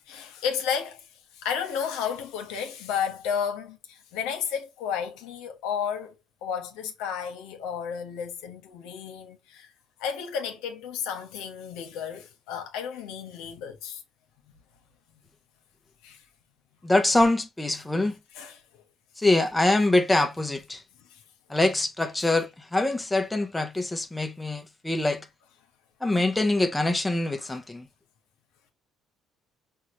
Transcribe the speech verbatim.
It's like, I don't know how to put it, but um, when I sit quietly or watch the sky or listen to rain, I feel connected to something bigger. Uh, I don't need labels. That sounds peaceful. See, I am bit opposite. I like structure. Having certain practices make me feel like I'm maintaining a connection with something.